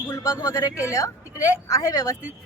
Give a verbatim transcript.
गुलबग वगैरे केलं, तिकडे आहे व्यवस्थित